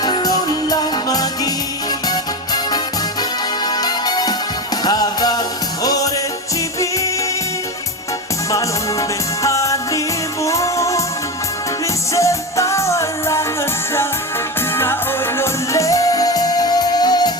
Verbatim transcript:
rolling like money. 아가 오랫집이 마음의 honeymoon. Liseta walang asa na oy